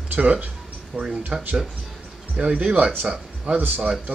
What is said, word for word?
to it or even touch it, the L E D lights up either side.